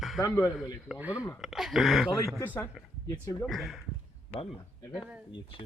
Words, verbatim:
Ben böyle böyle yapıyorum, anladın mı? Dala ittir sen. Yetişebiliyor musun? Ben mi? Evet. Evet. Yetişebiliyorum.